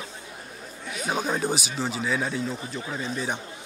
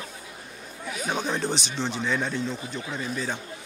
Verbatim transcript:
nabagambye ddoboozi ddungi naye nali nina okujja okulaba embeera